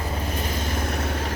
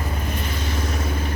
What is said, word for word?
(no speech)